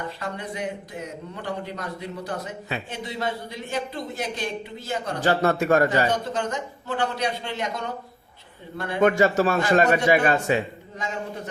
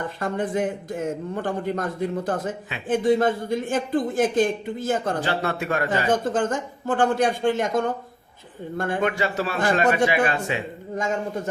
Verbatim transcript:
সামনে যে মোটামুটি মাস দুই মতো আছে, এই দুই মাস যদি একটু একে একটু ইয়া করা যত্ন করা যায় যত্ন করা যায় মোটামুটি আর শরীরে এখনো মানে পর্যাপ্ত মাংস লাগার জায়গা আছে লাগার মতো।